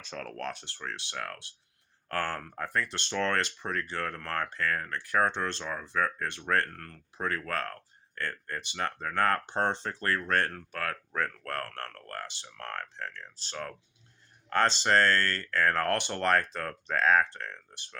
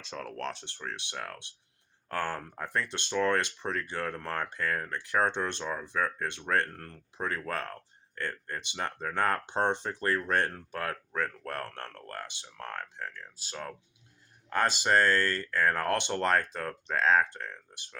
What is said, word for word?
sure to watch this for yourselves. Um, I think the story is pretty good in my opinion. The characters are very, is written pretty well. It, it's not they're not perfectly written, but written well nonetheless, in my opinion. So I say, and I also like the the acting in this film.